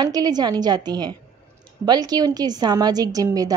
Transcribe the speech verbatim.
के लिए जानी जाती हैं, बल्कि उनकी सामाजिक जिम्मेदारी